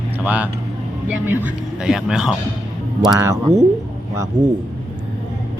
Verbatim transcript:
แต่ว่าแยกไม่ออกแต่แยกไม่ออกวาฮูวาฮู